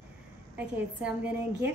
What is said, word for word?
Okay, so I'm gonna give